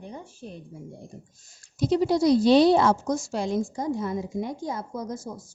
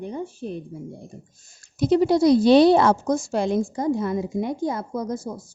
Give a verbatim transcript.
जाएगा शेज बन जाएगा। ठीक है बेटा, तो ये आपको स्पेलिंग्स का ध्यान रखना है कि आपको अगर